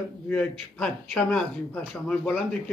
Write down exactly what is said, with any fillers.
یک پرچم از این پرچم‌های بلندی که